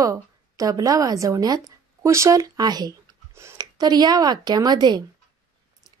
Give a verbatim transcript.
तबला वाजवण्यात कुशल आहे. तर या वाक्यामध्ये